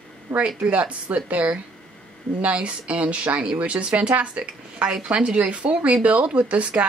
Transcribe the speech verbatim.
right through that slit there, nice and shiny, which is fantastic. I plan to do a full rebuild with this guy